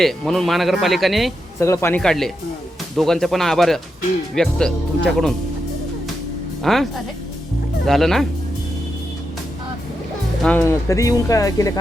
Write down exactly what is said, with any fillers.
म्हणून महानगरपालिकेने सगळं पाणी काढले. दोघांचे पण आभार व्यक्त तुमच्याकडून. हा झालं ना. कधी येऊन का केले का?